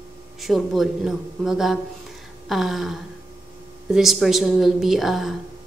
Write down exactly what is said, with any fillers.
sureball, no? Kumbaga, uh, this person will be a